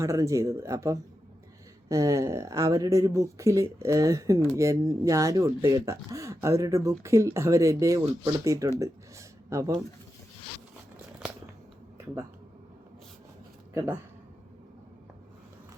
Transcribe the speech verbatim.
പഠനം ചെയ്തത്. അപ്പം അവരുടെ ഒരു ബുക്കിൽ ഞാനും ഉണ്ട് കേട്ടോ. അവരുടെ ബുക്കിൽ അവരെന്നെ ഉൾപ്പെടുത്തിയിട്ടുണ്ട്. അപ്പം കണ്ട കണ്ട